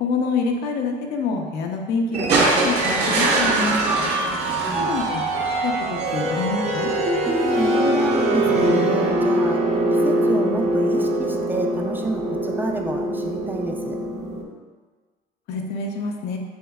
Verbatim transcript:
小物を入れ替えるだけでも部屋の雰囲気が少し変わってくると思います。普段から気をかけていられますか？そうですね。じゃあ、季節をもっと意識して楽しむコツがあれば知りたいです。ご説明しますね。